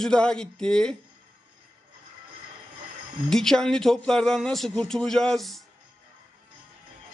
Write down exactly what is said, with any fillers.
daha gitti. Dikenli toplardan nasıl kurtulacağız?